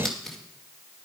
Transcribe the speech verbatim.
(no speech)